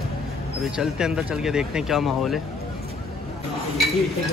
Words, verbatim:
अभी चलते हैं अंदर, चल के देखते हैं क्या माहौल है।